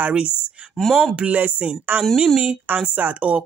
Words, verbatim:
Paris. More blessing. And Mimi answered or